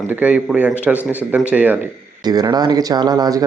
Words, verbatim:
అందుకే ఇప్పుడు యంగ్స్టర్స్ని సిద్ధం చేయాలి. ఇది వినడానికి చాలా లాజికల్